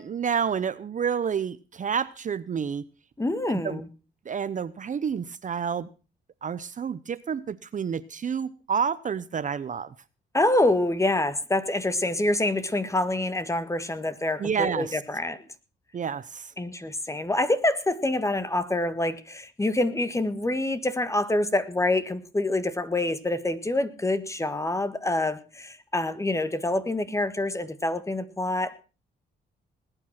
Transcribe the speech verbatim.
No, and it really captured me, and the Mm. and the writing style are so different between the two authors that I love. Oh, yes, that's interesting. So you're saying between Colleen and John Grisham that they're completely Yes. different. Yes. Interesting. Well, I think that's the thing about an author, like, you can you can read different authors that write completely different ways, but if they do a good job of, um, you know, developing the characters and developing the plot